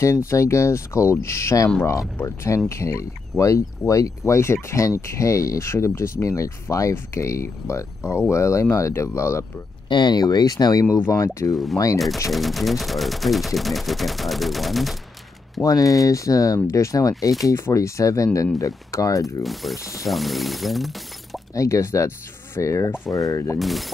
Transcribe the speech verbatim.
ten seconds called Shamrock for ten K. Why why why is it ten K? It should have just been like five K, but oh well, I'm not a developer. Anyways, now we move on to minor changes, or pretty significant other ones. One is um there's now an A K forty-seven in the guard room for some reason. I guess that's fair for the new